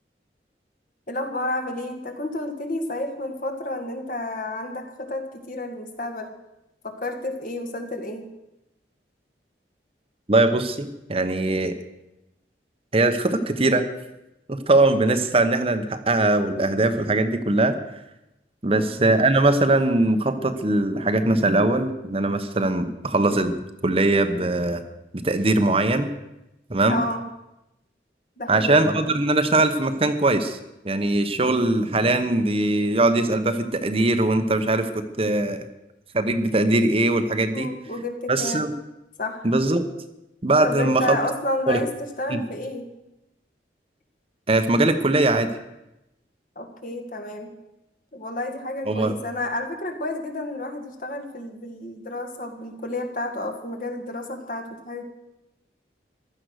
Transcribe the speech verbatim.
ايه الاخبار؟ عامل ايه؟ انت كنت قلت لي صحيح من فتره ان انت عندك خطط كتيره للمستقبل. فكرت في ايه؟ وصلت لايه؟ والله بصي يعني هي الخطط كتيرة. طبعا بنسعى إن إحنا نحققها والأهداف والحاجات دي كلها. بس أنا مثلا مخطط لحاجات، مثلا الأول إن أنا مثلا أخلص الكلية ب- بتقدير معين. تمام. اه، ده حلو عشان أقدر قوي. إن أنا أشتغل في مكان كويس. يعني الشغل حاليا بيقعد يسأل بقى في التقدير، وأنت مش عارف كنت خريج بتقدير إيه والحاجات دي. وجبت بس كام؟ صح. بالظبط بعد طب ما انت أخلص اصلا عايز تشتغل في ايه؟ آه، في مجال الكلية عادي. اوكي، تمام. طب والله دي حاجه كويسه. هو انا على فكره كويس جدا ان الواحد يشتغل في ال- بالدراسه بالكليه بتاعته او في مجال الدراسه بتاعته. دي حاجه